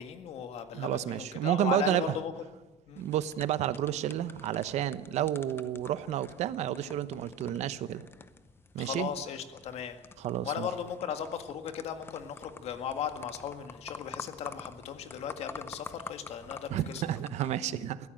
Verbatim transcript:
خلاص ماشي. ممكن برضه نبقى بص نبعت على جروب الشله علشان لو رحنا وبتاع ما يقعدوش يقولوا انتوا ما قلتولناش وكده. ماشي خلاص قشطه تمام. خلاص وانا برضو ممكن اظبط خروجه كده، ممكن نخرج مع بعض مع اصحابي من الشغل بحيث انت لما حبيتهمش دلوقتي قبل من السفر قشطه نقدر نجهز. ماشي